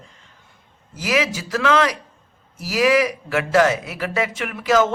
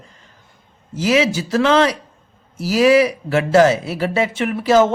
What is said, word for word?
ये जितना ये गड्ढा है, ये गड्ढा एक्चुअल में क्या हुआ,